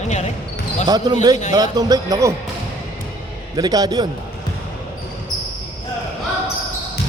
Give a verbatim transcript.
Nangyari? Bathroom break, bathroom break, nako. Delikado yun.